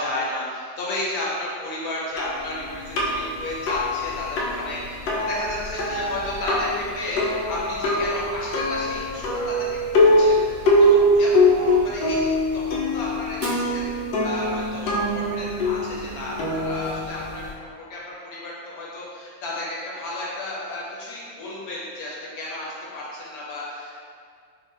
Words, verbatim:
যায় না। তবে এই যে আপনার পরিবার যে আপনার রিপ্রেজেন্টেটিভ হয়ে যাচ্ছে তাদের ওখানে দেখা যাচ্ছে যে হয়তো তাদেরকে পেয়ে আপনি যে কেন আসছেন না সেই প্রশ্নটা তাদেরকে করছেন। তো এমন কোনো মানে এই তখন তো আপনার হয়তো কনফিডেন্স আছে যে না আপনারা আসলে আপনার সম্পর্কে আপনার পরিবার তো হয়তো তাদেরকে একটা ভালো একটা আহ, কিছুই বলবেন যে আসলে কেন আসতে পারছেন না বা